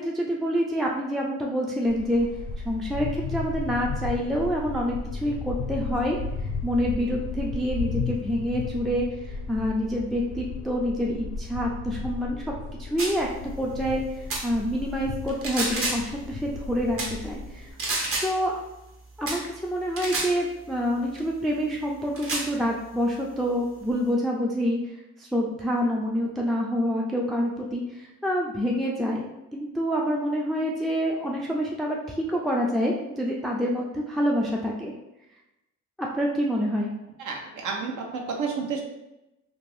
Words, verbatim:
এটা যদি বলি যে আপনি যেমনটা বলছিলেন যে সংসারের ক্ষেত্রে আমাদের না চাইলেও এমন অনেক কিছুই করতে হয়। মনের বিরুদ্ধে গিয়ে নিজেকে ভেঙে চুরে আ নিজের ব্যক্তিত্ব, নিজের ইচ্ছা, আত্মসম্মান সবকিছুই একটা পর্যায়ে আ মিনিমাইজ করতে হয় যদি সংসারটা সে ধরে রাখতে চায়। তো আমার কাছে মনে হয় যে আ অনেক সময় প্রেমের সম্পর্ক কিন্তু রাগবশত, ভুল বোঝাবুঝি, শ্রদ্ধা, নমনীয়তা না হওয়া, কেউ কারো প্রতি আ ভেঙে যায়। কিন্তু আমার মনে হয় যে অনেক সময় সেটা আবার ঠিকও করা যায় যদি তাদের মধ্যে ভালোবাসা থাকে। আপনার কি মনে হয়? হ্যাঁ, আমি আপনার কথা শুনতে